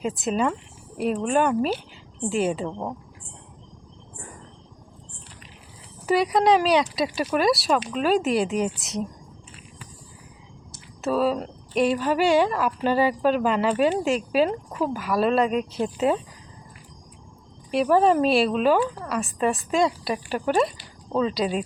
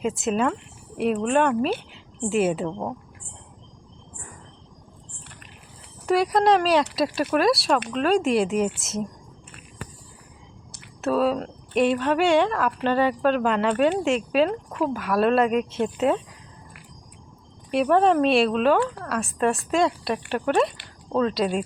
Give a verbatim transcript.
রেখেছিলাম এগুলো আমি দিয়ে দেব। তো এখানে আমি একটা একটা করে সবগুলোই দিয়ে দিয়েছি। তো এইভাবে আপনারা একবার বানাবেন, দেখবেন খুব ভালো লাগে খেতে। এবার আমি এগুলো আস্তে আস্তে একটা একটা করে উল্টে দিচ্ছি।